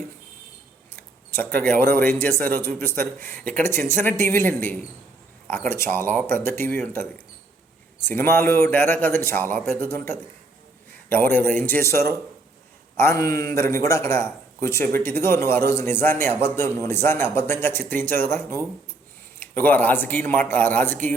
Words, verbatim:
చక్కగా ఎవరెవరు ఏం చేశారో చూపిస్తారు. ఇక్కడ చిన్న చిన్న టీవీలండి, అక్కడ చాలా పెద్ద టీవీ ఉంటుంది. సినిమాలు డేరా కాదండి, చాలా పెద్దది ఉంటుంది. ఎవరెవరు ఏం చేశారో అందరినీ కూడా అక్కడ కూర్చోబెట్టి, ఇదిగో నువ్వు ఆ రోజు నిజాన్ని అబద్ధం నువ్వు నిజాన్ని అబద్ధంగా చిత్రించావు కదా, నువ్వు ఇదిగో రాజకీయ మాట రాజకీయ